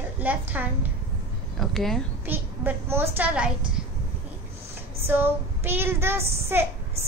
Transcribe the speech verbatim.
left hand. Okay. Pe but most are right. So peel the